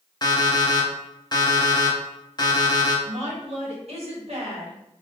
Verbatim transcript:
My blood isn't bad.